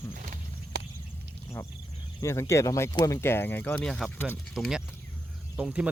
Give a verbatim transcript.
ครับเนี่ยสังเกตทำไมกล้วยมันแก่ไงก็เนี่ยครับเพื่อนตรงเนี้ยตรงที่มัน